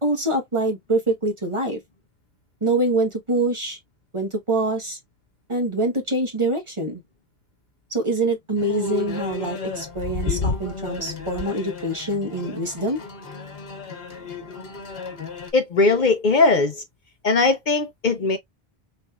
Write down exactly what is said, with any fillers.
also applied perfectly to life, knowing when to push, when to pause, and when to change direction. So, isn't it amazing how life experience often trumps formal education in wisdom? It really is. And I think it makes